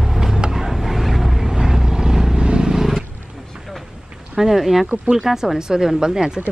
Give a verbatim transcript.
होइन यहाँको पुल कहाँ छ भने सोध्यो भने भन्दै हाल्छ।